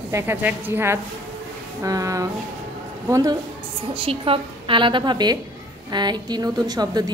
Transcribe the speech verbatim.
দেখা যাক জিহাদ বন্ধু শিক্ষক আলাদাভাবে একটি নতুন শব্দ